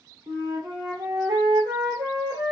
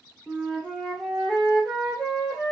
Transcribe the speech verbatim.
(no speech)